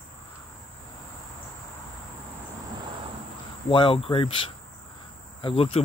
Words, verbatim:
wild grapes. I looked them